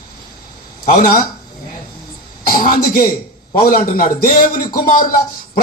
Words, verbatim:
అవునా? అందుకే పౌలు అంటున్నాడు, దేవుని కుమారుల